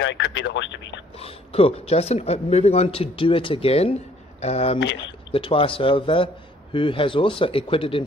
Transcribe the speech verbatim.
know, it could be the host of it. Cool. Jason, uh, moving on to Do It Again. Um, yes. The twice over, who has also acquitted in